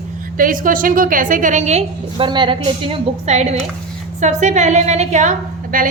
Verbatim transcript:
तो इस क्वेश्चन को कैसे करेंगे, एक बार मैं रख लेती हूँ बुक साइड में। सबसे पहले मैंने क्या, पहले